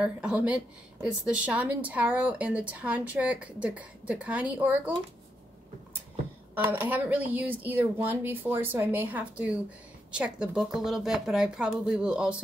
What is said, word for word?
element. It's the Shaman Tarot and the Tantric Dakini Oracle. Um, I haven't really used either one before, so I may have to check the book a little bit, but I probably will also